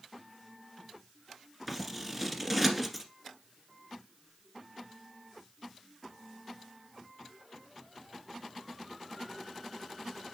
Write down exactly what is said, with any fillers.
(no speech)